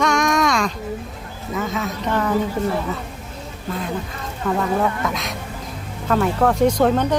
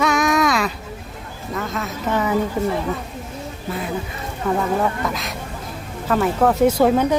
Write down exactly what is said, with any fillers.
ค่ะนะคะก็นี่คุณหมอมานะคะมาวางรอบตลาดผ้าไหมก็สวยๆเหมือนเดิม